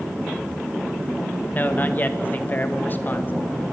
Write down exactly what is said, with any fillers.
No, not yet. Take variable response.